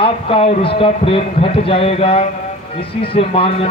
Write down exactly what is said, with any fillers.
आपका और उसका प्रेम घट जाएगा। इसी से मान